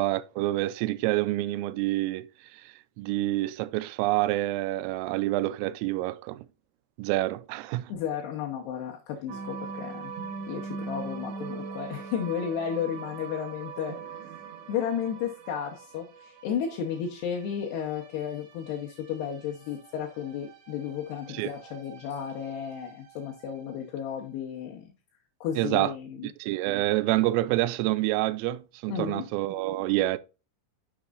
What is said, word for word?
ecco, dove si richiede un minimo di, di saper fare eh, a livello creativo, ecco, zero. Zero, no, no, guarda, capisco perché io ci provo, ma comunque il mio livello rimane veramente, veramente scarso. E invece mi dicevi eh, che appunto hai vissuto Belgio e Svizzera, quindi deduco che anche ti Sì. piaccia viaggiare, insomma sia uno dei tuoi hobby Esatto, così. sì, sì, eh, vengo proprio adesso da un viaggio, sono Mhm. tornato ieri.